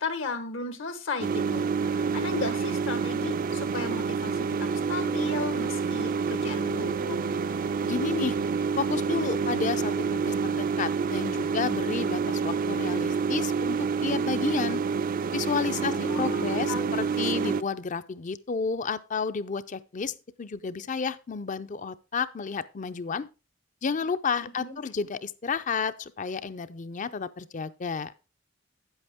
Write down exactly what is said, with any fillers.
yang belum selesai gitu. Ada nggak sih strategi supaya motivasi tetap stabil meski pekerjaan menumpuk? Gini nih, fokus dulu pada satu tugas terdekat dan juga beri batas waktu realistis untuk tiap bagian. Visualisasi progres seperti dibuat grafik gitu atau dibuat checklist itu juga bisa ya membantu otak melihat kemajuan. Jangan lupa Mhm. atur jeda istirahat supaya energinya tetap terjaga.